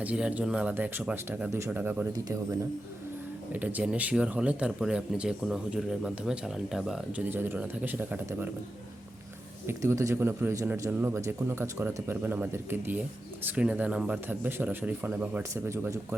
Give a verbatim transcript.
হাজিরার জন্য আলাদা একশো পাঁচ টাকা দুশো টাকা করে দিতে হবে না। এটা জেনে শিওর হলে তারপরে আপনি যে কোনো হুজুরের মাধ্যমে চালানটা বা যদি জরিমানা থাকে সেটা কাটাতে পারবেন। ব্যক্তিগত যে কোনো প্রয়োজনের জন্য বা যে কোনো কাজ করাতে পারবেন আমাদেরকে দিয়ে। স্ক্রিনে দেওয়া নাম্বার থাকবে, সরাসরি ফোনে বা হোয়াটসঅ্যাপে যোগাযোগ করে